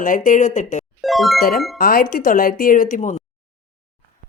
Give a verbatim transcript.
തൊള്ളായിരത്തി എഴുപത്തെട്ട്. ഉത്തരം ആയിരത്തി തൊള്ളായിരത്തി എഴുപത്തി മൂന്ന്.